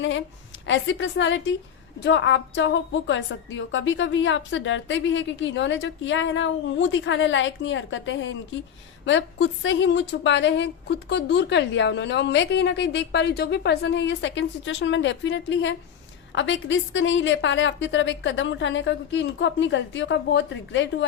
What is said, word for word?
हैं ऐसी पर्सनालिटी जो आप चाहो वो कर सकती हो। कभी कभी आपसे डरते भी है क्योंकि इन्होंने जो किया है ना वो मुंह दिखाने लायक नहीं हरकतें हैं इनकी, मतलब खुद से ही मुंह छुपा रहे हैं, खुद को दूर कर लिया उन्होंने। और मैं कहीं ना कहीं देख पा रही हूँ जो भी पर्सन है ये सेकंड सिचुएशन में डेफिनेटली है, अब एक रिस्क नहीं ले पा रहे आपकी तरफ एक कदम उठाने का, क्योंकि इनको अपनी गलतियों का बहुत रिग्रेट हुआ